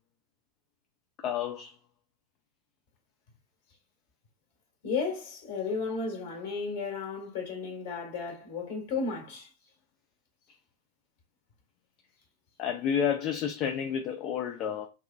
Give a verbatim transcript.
Cows. Yes, everyone was running around pretending that they are working too much. And we are just standing with the old uh,